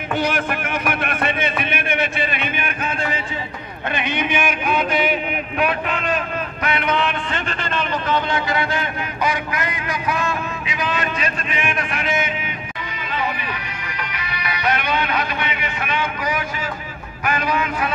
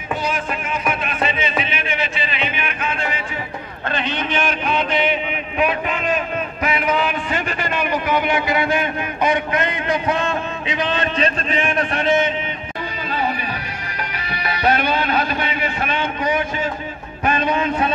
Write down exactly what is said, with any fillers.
ਸਕਾਫਤ ਅਸੇ ਦੇ ਜ਼ਿਲ੍ਹੇ ਦੇ ਵਿੱਚ ਰਹੀਮ ਯਾਰ ਖਾਂ ਦੇ ਵਿੱਚ ਰਹੀਮ ਯਾਰ ਖਾਂ ਦੇ ਟੋਟਲ ਪਹਿਲਵਾਨ ਸਿੰਧ ਦੇ ਨਾਲ ਮੁਕਾਬਲਾ ਕਰਾਂਦਾ ਔਰ ਕਈ ਦਫਾ ਇਵਾਰ ਜਿੱਤ ਦੇਣ ਸਾਰੇ ਪਹਿਲਵਾਨ ਹੱਥ ਪਾएंगे सलाम कोच पहलवान